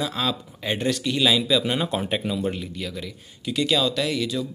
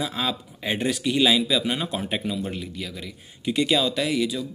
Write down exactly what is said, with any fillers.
आप एड्रेस की ही लाइन पे अपना ना कॉन्टैक्ट नंबर लिख दिया करें, क्योंकि क्या होता है ये जो